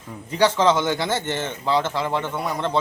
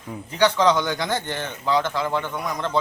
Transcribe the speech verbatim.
জিজ্ঞাসা করা হলো এখানে যে বারোটা সাড়ে বারোটার সময় আমরা